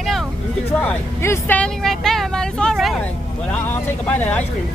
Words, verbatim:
I know. You can try. You're standing right there. I might as well, right? But I'll, I'll take a bite of the ice cream.